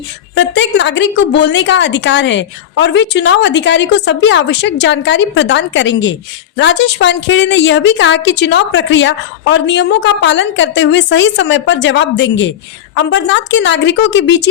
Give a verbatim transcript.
प्रत्येक नागरिक को बोलने का अधिकार है और वे चुनाव अधिकारी को सभी आवश्यक जानकारी प्रदान करेंगे। राजेश वानखेड़े ने यह भी कहा कि चुनाव प्रक्रिया और नियमों का पालन करते हुए सही समय पर जवाब देंगे। अंबरनाथ के नागरिकों के बीच